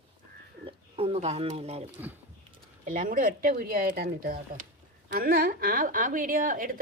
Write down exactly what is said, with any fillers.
ഒന്ന് കാണണം എല്ലാവരും. എല്ലാം കൂടി ഒറ്റ വീഡിയോ ആയിട്ടാണ് ഇട്ടത് കേട്ടോ. അന്ന് ആ ആ വീഡിയോ എടുത്ത്